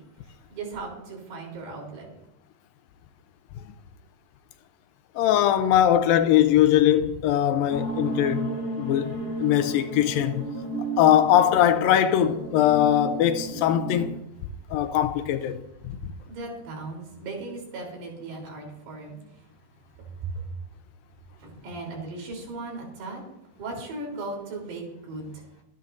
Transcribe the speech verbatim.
Just have to find your outlet. Uh, my outlet is usually uh, my incredible messy kitchen. Uh, after I try to uh, bake something uh, complicated. That counts. Baking is definitely an art form and a delicious one at that. What's your go-to baked good?